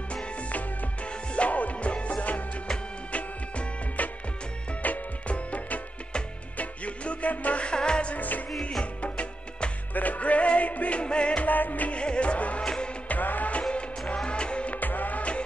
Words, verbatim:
Lord knows I do. You look at my eyes and see that a great big man like me has been